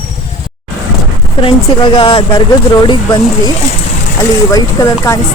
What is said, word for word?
Friends, ಇವಾಗ ದರ್ಗದ ರೋಡಿಗೆ ಬಂದ್ವಿ. ಅಲ್ಲಿ ವೈಟ್ ಕಲರ್ ಕಾಣಿಸ್ತಾ